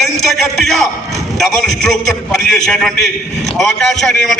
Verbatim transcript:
ఎంత గట్టిగా double stroke తో పనిచేసేటువంటి అవకాశాన్ని